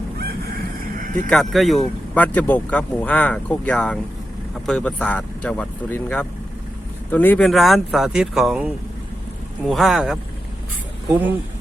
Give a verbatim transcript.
พิกัดก็อยู่บ้านจบกครับหมู่ห้าโคกยางอำเภอปราสาทจังหวัดสุรินทร์ครับตัวนี้เป็นร้านสาธิตของหมู่ห้าครับคุ้ม